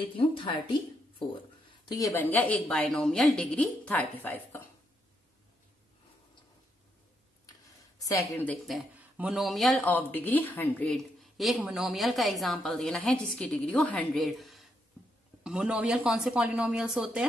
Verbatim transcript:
देती हूँ thirty four. तो ये बन गया एक बाइनोमियल डिग्री थर्टी फाइव का। सेकंड देखते हैं, मोनोमियल ऑफ डिग्री हंड्रेड। एक मोनोमियल का एग्जांपल देना है जिसकी डिग्री हो हंड्रेड। मोनोमियल कौन से पॉलिनोमियल्स होते हैं?